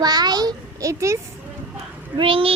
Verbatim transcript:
Why it is bringing